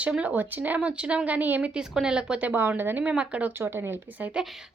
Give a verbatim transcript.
విషయంలో వచ్చినాం వచ్చినాం కానీ ఏమి తీసుకొని వెళ్ళకపోతే బాగుండదని మేము అక్కడ ఒక చోట నిలిపేసి అయితే